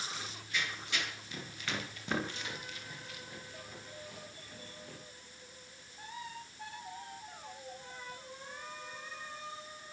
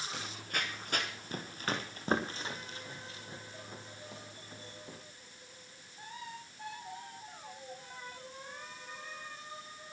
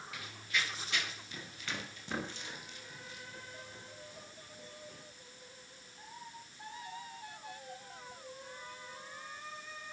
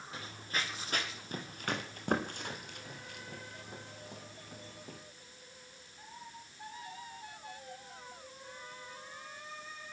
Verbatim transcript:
(no speech)